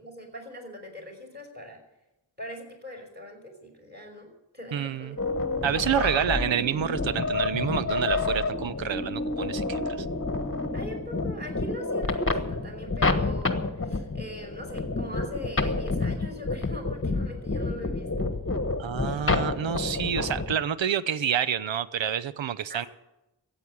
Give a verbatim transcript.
no sé, páginas en donde te registras para, para ese tipo de restaurantes y pues ya no te dan. Mm, a veces lo regalan en el mismo restaurante, ¿no? En el mismo McDonald's afuera están como que regalando cupones y que entras. Hay un poco, aquí en la Ciudad de México también, pero eh, no sé, como hace diez años yo creo, últimamente ya no lo he visto. Ah, no, sí, o sea, claro, no te digo que es diario, ¿no? Pero a veces como que están